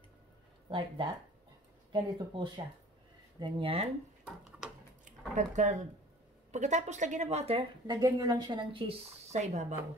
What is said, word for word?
Like that. Ganito po siya. Ganyan. Pagka, pagkatapos lagyan ng butter, lagyan nyo lang siya ng cheese sa ibabaw.